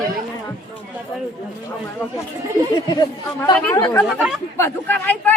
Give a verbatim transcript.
બધું કરાય